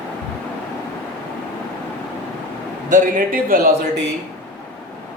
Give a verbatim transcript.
The relative velocity